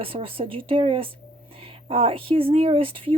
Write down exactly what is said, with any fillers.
or Sagittarius, uh, his nearest future